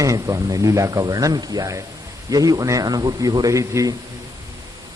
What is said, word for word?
तो हमने लीला का वर्णन किया है। यही उन्हें अनुभूति हो रही थी।